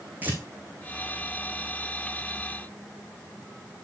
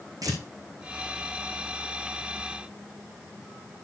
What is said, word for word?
(no speech)